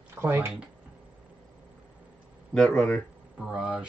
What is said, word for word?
Clank. Clank. Netrunner. Barrage.